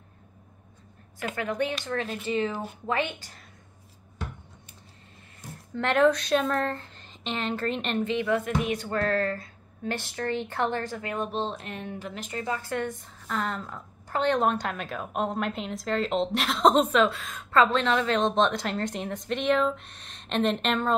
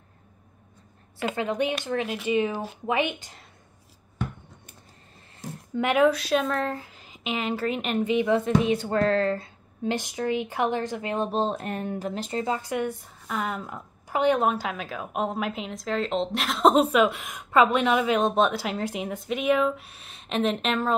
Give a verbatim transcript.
So for the leaves, we're going to do white, Meadow Shimmer, and Green Envy. Both of these were mystery colors available in the mystery boxes um, probably a long time ago. All of my paint is very old now, so probably not available at the time you're seeing this video. And then Emerald